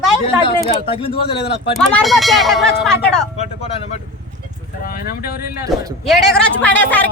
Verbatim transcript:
తగిలింది కూడా తెలియదు నాకు. ఏడెగరొచ్చి పడేసరికి